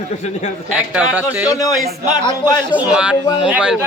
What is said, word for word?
একটা হচ্ছে smart mobile